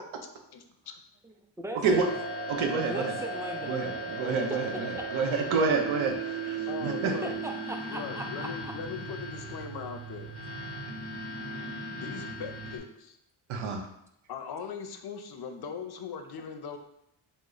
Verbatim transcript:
Okay, what? Okay, go ahead. Go ahead. Go ahead. Go ahead. Go ahead. Go ahead. Go ahead. Um, let, me, let me put a disclaimer out there. These bet picks uh-huh. are only exclusive of those who are giving those